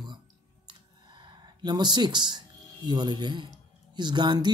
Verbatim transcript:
number six ये वाला जो है, इस गांधी